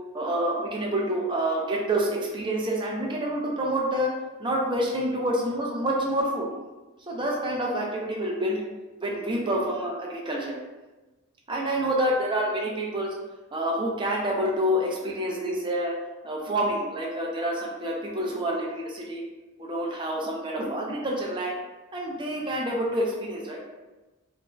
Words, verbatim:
uh, we can able to uh, get those experiences, and we can able to promote the not wasting towards much more food. So this kind of activity will build when we perform agriculture. And I know that there are many people uh, who can't able to experience this uh, uh, farming, like uh, there are some uh, people who are living in the city who don't have some kind of agriculture land, and they can't able to experience, right?